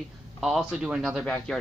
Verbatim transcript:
I'll also do another backyard